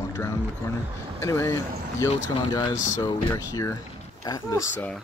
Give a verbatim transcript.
Walked around the corner. Anyway, yo, what's going on, guys? So we are here at this uh,